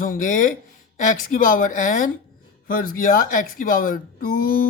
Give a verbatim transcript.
होंगे एक्स की power N, फर्ज किया एक्स की पावर टू